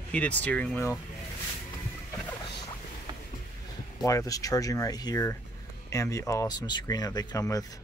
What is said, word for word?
heated steering wheel, wireless charging right here, and the awesome screen that they come with.